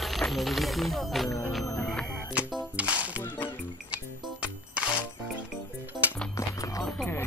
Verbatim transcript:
Dari itu ya. Oke.